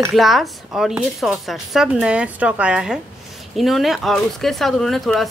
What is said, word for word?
glass और ये saucer सब नया स्टॉक आया है इन्होंने, और उसके साथ उन्होंने थोड़ा